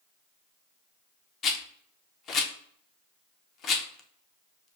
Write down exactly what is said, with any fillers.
(no speech)